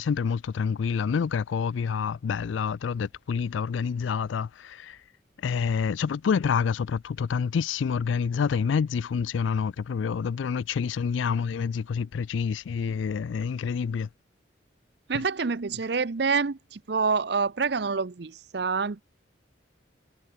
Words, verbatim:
sempre molto tranquilla, almeno Cracovia, bella, te l'ho detto, pulita, organizzata. Eh, sopra- pure Praga, soprattutto, tantissimo organizzata, i mezzi funzionano, che proprio davvero noi ce li sogniamo, dei mezzi così precisi, è incredibile. Ma infatti a me piacerebbe, tipo, eh, Praga non l'ho vista,